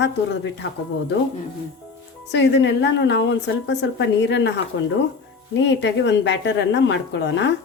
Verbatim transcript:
ತುರಿದು ಬಿಟ್ಟು ಹಾಕೋಬಹುದು. ಸೊ ಇದನ್ನೆಲ್ಲನೂ ನಾವು ಒಂದು ಸ್ವಲ್ಪ ಸ್ವಲ್ಪ ನೀರನ್ನು ಹಾಕ್ಕೊಂಡು ನೀಟಾಗಿ ಒಂದು ಬ್ಯಾಟರನ್ನು ಮಾಡ್ಕೊಳ್ಳೋಣ.